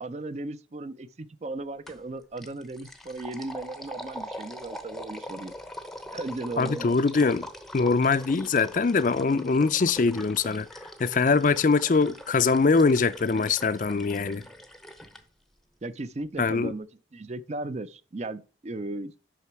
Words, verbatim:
Adana Demirspor'un eksi iki puanı varken Ana- Adana Demirspor'a yenilmeleri normal bir şey mi? Ben sana onu sorayım. Bence Abi normal değil. doğru diyorsun. Normal değil zaten de ben on- onun için şey diyorum sana. E Fenerbahçe maçı o kazanmaya oynayacakları maçlardan mı yani? Ya kesinlikle Ben kazanmak isteyeceklerdir. Yani e,